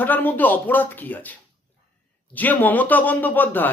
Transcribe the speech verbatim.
কথাটার মধ্যে অপরাধ কি আছে? যে মমতা বন্দ্যোপাধ্যায়